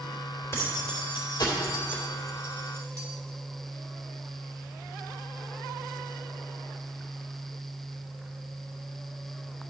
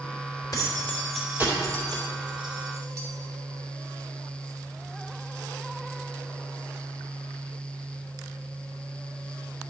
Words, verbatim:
(no speech)